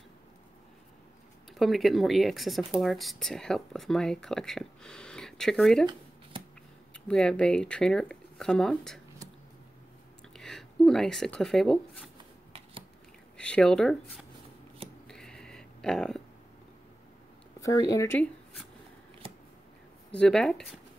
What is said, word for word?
for me to get more E Xs and full arts to help with my collection. Chikorita. We have a Trainer Clement. Ooh, nice. A Clefable. Shellder. Uh, Fairy Energy. Zubat.